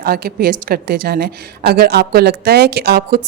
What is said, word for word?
आके पेस्ट करते जाना है। अगर आपको लगता है कि आप खुद